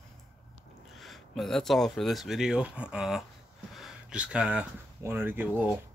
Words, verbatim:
But that's all for this video. Uh, just kind of wanted to give a little